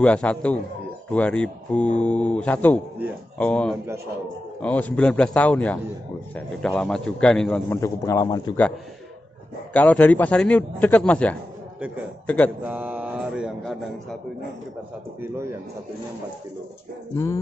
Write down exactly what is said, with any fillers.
dua puluh satu dua ribu satu. Iya. Oh. sembilan belas tahun. Oh, sembilan belas tahun ya. Iya. Oh, udah lama juga nih teman-teman, cukup pengalaman juga. Kalau dari pasar ini dekat Mas ya? Dekat. Dekat. Sekitar yang kadang satunya sekitar satu kilo, yang satunya empat kilo. Hmm.